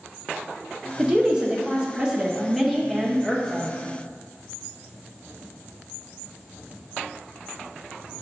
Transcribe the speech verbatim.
The duties of the class president are many and irksome.